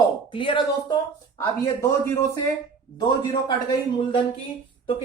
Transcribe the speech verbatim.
Clear है दोस्तों। अब ये दो जीरो से दो जीरो कट गई मूलधन की,